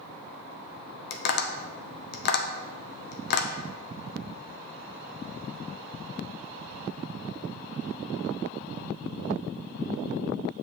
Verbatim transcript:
(no speech)